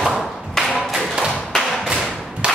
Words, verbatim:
(no speech)